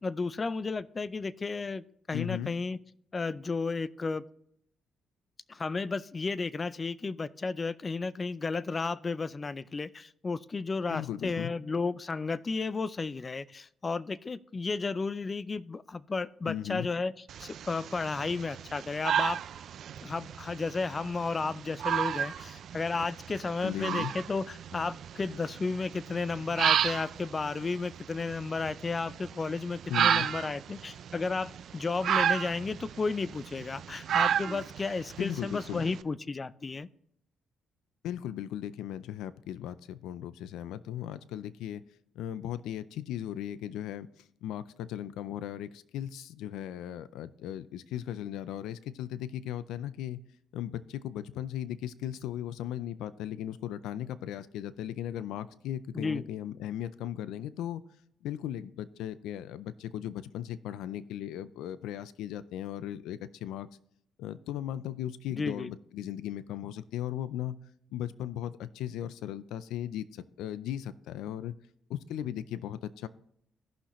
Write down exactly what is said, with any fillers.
अ, दूसरा मुझे लगता है कि देखिए कहीं हुँ, न हुँ। कहीं अ, जो एक हमें बस ये देखना चाहिए कि बच्चा जो है कहीं न कहीं गलत राह पे बस ना निकले। उसकी जो बिल्कुल, रास्ते बिल्कुल। हैं, लोग संगति है वो सही रहे। और देखिए ये ज़रूरी नहीं कि ब अ, ब हुँ, बच्चा जो हुँ। है स प पढ़ाई में अच्छा करे। अब आप हब ह जैसे हम और आप जैसे लोग हैं, अगर आज के समय हाँ जी, हाँ पे जी। देखें तो आपके दसवीं में कितने नंबर आए थे, आपके बारहवीं में कितने नंबर आए थे, आपके कॉलेज में हुँ, कितने हुँ। नंबर आए थे। अगर आप जॉब लेने जाएँगे तो कोई नहीं पूछेगा। आपके पास क्या स्किल्स बिल्कुल, हैं बस बिल्कुल। वही पूछी जाती हैं। बिल्कुल, बिल्कुल। देखिए, मैं जो है आपकी इस बात से पूर्ण रूप से सहमत हूँ। आजकल देखिए अ, बहुत ही अच्छी चीज़ हो रही है कि जो है मार्क्स का चलन कम हो रहा है और एक स्किल्स जो है अ अ, स्किल्स का चलन ज़्यादा हो रहा है। इसके चलते देखिए क्या होता है ना कि अ, बच्चे को बचपन से ही देखिए स्किल्स तो वही वो समझ नहीं पाता है, लेकिन उसको रटाने का प्रयास किया जाता है। लेकिन अगर मार्क्स की एक कहीं न जी, कहीं हम अहमियत कम कर देंगे तो बिल्कुल एक बच्चे के बच्चे को जो बचपन से एक पढ़ाने के लिए अ, प प्रयास किए जाते हैं और एक अच्छे मार्क्स अ, तो मैं मानता हूँ कि उसकी एक जी, दौड़ जी। बच्चे की ज़िंदगी में कम हो सकती है और वो अपना बचपन बहुत अच्छे से और सरलता से जीत सक अ, जी सकता है और उसके लिए भी देखिए बहुत अच्छा